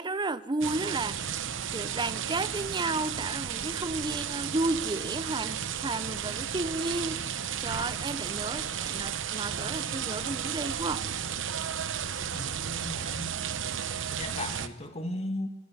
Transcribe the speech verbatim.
Nó rất là vui, rất là kiểu đoàn kết với nhau, tạo ra một cái không gian vui vẻ, hòa hòa mình vào với thiên nhiên. Trời ơi, em phải nhớ nói, nói tới là tôi nhớ con muốn đi quá. Tôi cũng